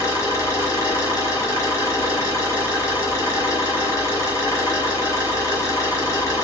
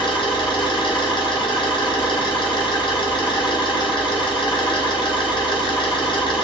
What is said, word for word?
(no speech)